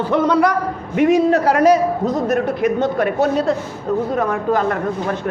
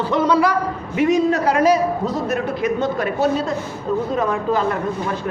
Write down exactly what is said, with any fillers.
মুসলমানরা বিভিন্ন কারণে হুজুরদের একটু খেদমত করে, কোন নিয়তে হুজুর আমার একটু আল্লাহর কাছে সুপারিশ